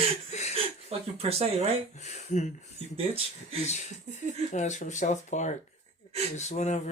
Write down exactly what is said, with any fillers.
Fucking per se, right? You bitch. That's from South Park. Just went over.